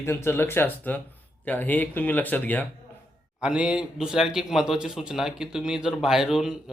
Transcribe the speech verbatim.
त्यांचं लक्ष असतं, त्या हे एक तुम्ही लक्षात घ्या. आणि दुसरी आणखी एक महत्त्वाची सूचना की तुम्ही जर बाहेरून